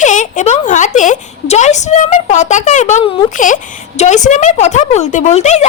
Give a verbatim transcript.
মুখে এবং হাতে জয় শ্রীরামের পতাকা এবং মুখে জয় শ্রীরামের কথা বলতে বলতেই